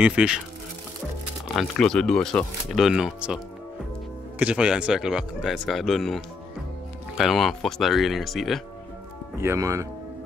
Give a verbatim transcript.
fish and close the door, so you don't know. So catch a fire and circle back, guys, because I don't know. Kind of want to force that rain here, see there? Yeah, man.